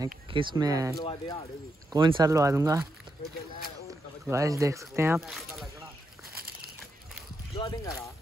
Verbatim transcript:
किस में है, कौन सा लगा दूंगा। गाइस देख सकते हैं आप।